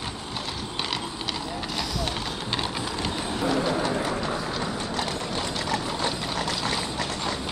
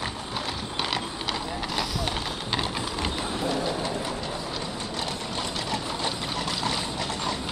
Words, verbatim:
(no speech)